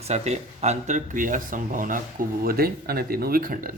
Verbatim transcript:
સાથે આંતરક્રિયા સંભાવના ખૂબ વધે અને તેનું વિખંડન